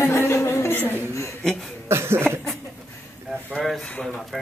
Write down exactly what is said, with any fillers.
Eh. At first, well, my parents